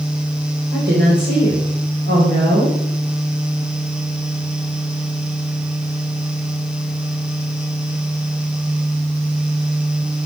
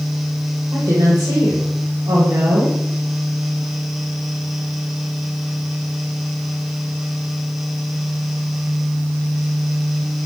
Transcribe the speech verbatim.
I did not see you. Oh no?